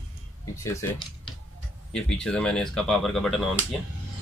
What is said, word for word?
पीछे से, ये पीछे से मैंने इसका पावर का बटन ऑन किया